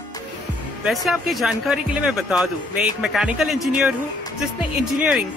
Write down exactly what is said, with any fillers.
वैसे आपकी जानकारी के लिए मैं बता दूं, मैं एक मैकेनिकल इंजीनियर हूं जिसने इंजीनियरिंग